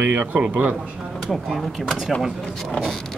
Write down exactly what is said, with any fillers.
A collo bloccato. Ok, ok, passiamo.